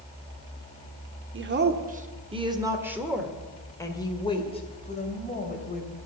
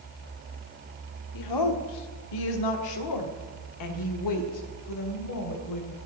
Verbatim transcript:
He hopes, he is not sure, and he waits for the moment when